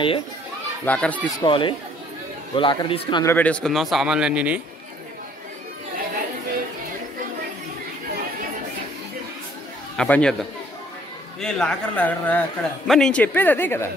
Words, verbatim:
Lockers తీసుకోవాలి. ఓ locker తీసుకుని అందులో పెట్టేసుకుందాం సామాన్లన్నీ. ఆ పని చేద్దాం. మరి నేను చెప్పేది అదే కదా.